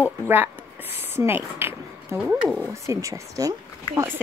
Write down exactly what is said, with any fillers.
wrap snake. Ooh, it's interesting. What's